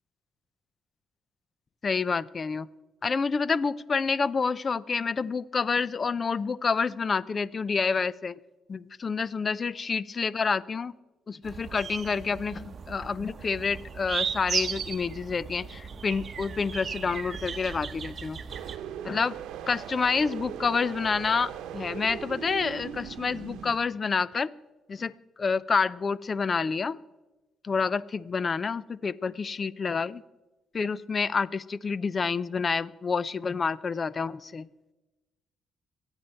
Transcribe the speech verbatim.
सही बात कह रही हो। अरे मुझे पता है बुक्स पढ़ने का बहुत शौक है, मैं तो बुक कवर्स और नोटबुक कवर्स बनाती रहती हूँ डीआईवाई से। सुंदर सुंदर से शीट्स लेकर आती हूँ, उस पे फिर कटिंग करके अपने अ, अपने फेवरेट सारे जो इमेजेस रहती हैं पिन पिंटरेस्ट से डाउनलोड करके लगाती रहती हूँ। मतलब कस्टमाइज्ड बुक कवर्स बनाना है। मैं तो पता है कस्टमाइज्ड बुक कवर्स बनाकर, जैसे कार्डबोर्ड से बना लिया, थोड़ा अगर थिक बनाना है उस पे पेपर की शीट लगाई, फिर उसमें आर्टिस्टिकली डिजाइन्स बनाए, वॉशेबल मार्कर्स आते हैं उनसे।